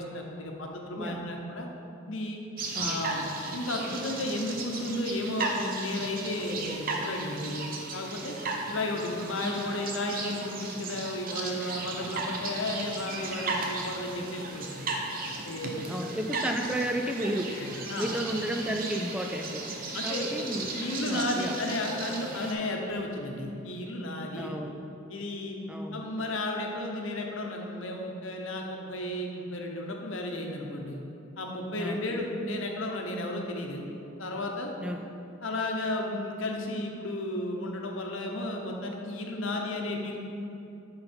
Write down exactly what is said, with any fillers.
ketika పద్ధతులు మారినా కూడా ఇది ఇంకా అద్భుతంగా ఎందుకు ఉంటుందో ఏమో నేనైతే కాకపోతే ఇలాగే ఉంటుంది బాగా కూడా ఇలా ఇప్పుడు తన ప్రయారిటీ మీరు మీతో ఉండడం తనకి ఇంపార్టెంట్ కాబట్టి ఇల్లు నాది అనే అనే అభిప్రాయం వచ్చిందండి. ఈ ఇల్లు నాది ఇది మరి ఆవిడ ఎక్కడో ఉంది నేను ఎక్కడో ఉన్నాను. మేము నాకు ముప్పై ముప్పై రెండు ఉన్నప్పుడు మ్యారేజ్ అయింది అనుకోండి. ఆ ముప్పై రెండేళ్ళు నేను ఎక్కడో ఉన్నాను, నేను ఎవరో తెలియదు. తర్వాత అలాగా కలిసి ఇప్పుడు ఉండడం వల్ల ఏమో మొత్తానికి ఇల్లు నాది అనేది